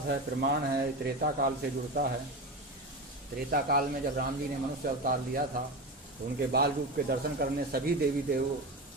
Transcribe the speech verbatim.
है, प्रमाण है, त्रेता काल से जुड़ता है। त्रेता काल में जब राम जी ने मनुष्य अवतार लिया था तो उनके बाल रूप के दर्शन करने सभी देवी देव